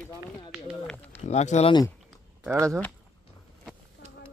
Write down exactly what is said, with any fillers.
लाग्छ होला नि एउटा छ